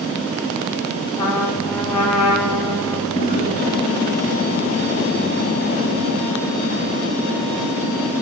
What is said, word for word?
(no speech)